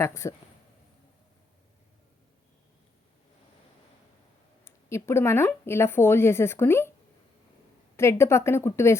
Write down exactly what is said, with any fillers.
Tux. ఇప్పుడు మనం ఇలా ఫోల్డ్ చేసేసుకుని థ్రెడ్ పక్కన కుట్టు వేసుకు